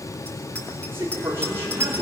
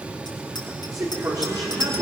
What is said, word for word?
Sick person should have